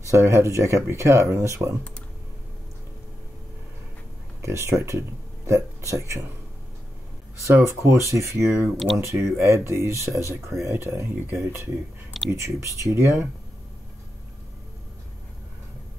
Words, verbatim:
So how to jack up your car in this one. Go straight to that section. So of course if you want to add these as a creator, you go to YouTube Studio,